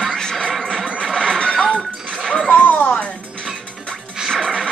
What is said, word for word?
Oh, come on!